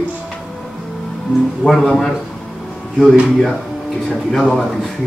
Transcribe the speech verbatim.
Guardamar, yo diría que se ha tirado a la piscina.